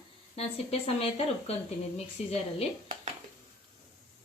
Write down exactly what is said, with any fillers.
ನಾನು ಸಿಪ್ಪೆ ಸಮೇತ ರುಬ್ಕೊಂತೀನಿ ಮಿಕ್ಸಿ ಜಾರಲ್ಲಿ.